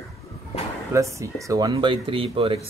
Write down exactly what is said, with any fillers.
plus c. So one by three e power x